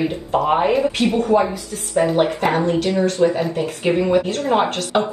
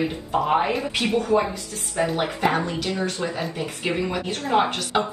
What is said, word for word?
five people who I used to spend like family dinners with and Thanksgiving with. These are not just